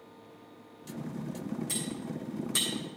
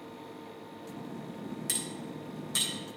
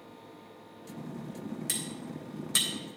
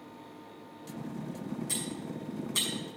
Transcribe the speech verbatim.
(no speech)